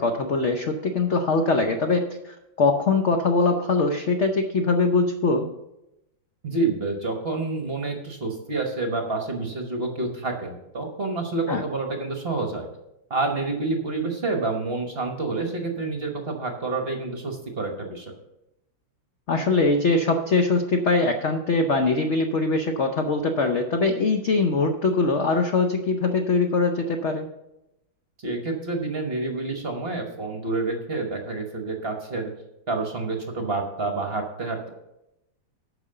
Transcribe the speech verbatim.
কথা বললে সত্যি কিন্তু হালকা লাগে। তবে কখন কথা বলা ভালো সেটা যে কিভাবে বুঝবো? জি, বে যখন মনে একটু স্বস্তি আসে বা পাশে বিশ্বাসযোগ্য কেউ থাকেন, তখন আসলে হ্যাঁ, কথা বলাটা কিন্তু সহজ হয়। আর নিরিবিলি পরিবেশে বা মন শান্ত হলে সেক্ষেত্রে নিজের কথা ভাগ করাটাই কিন্তু স্বস্তিকর একটা বিষয়। আসলে এই যে সবচেয়ে স্বস্তি পাই একান্তে বা নিরিবিলি পরিবেশে কথা বলতে পারলে। তবে এই যে এই মুহূর্তগুলো আরো সহজে কিভাবে তৈরি করা যেতে পারে? যে এক্ষেত্রে দিনের নিরিবিলি সময়ে ফোন দূরে রেখে দেখা গেছে যে কাছের কারো সঙ্গে ছোট বার্তা বা হাঁটতে, হাঁটতে